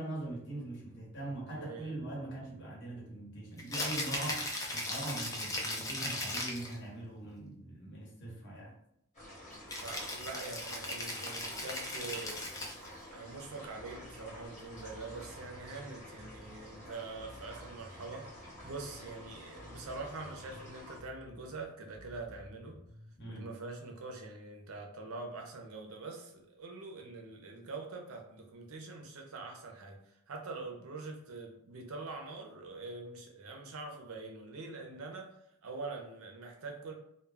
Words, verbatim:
معظم التيمز مش بتهتم، حتى كل المواد ما كانش بيبقى عندنا دوكيومنتيشن. دي اول نوع بصراحه من الدوكيومنتيشن اللي احنا هنعمله من من الصفر يعني. لا يعني مشفق عليك بصراحه زي ده، بس يعني جامد يعني انت في اخر مرحله. بص يعني بصراحه انا شايف ان انت تعمل جزء كده كده هتعمله ما فيهاش نقاش، يعني انت هتطلعه باحسن جوده، بس قول له ان الجوده بتاعت الدوكيومنتيشن مش هتطلع احسن حاجه. حتى لو البروجكت بيطلع نار مش مش هعرف ابينه ليه، لان انا اولا محتاج كل